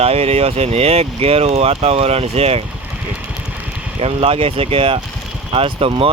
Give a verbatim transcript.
આવી રહ્યો છે ને એક ઘેરું વાતાવરણ છે. એમ લાગે છે કે આજ તો